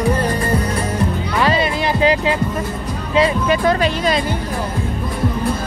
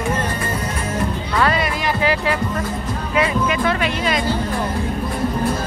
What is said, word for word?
Madre mía, qué, qué, qué, qué torbellino de niño.